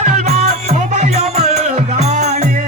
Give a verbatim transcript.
(no speech)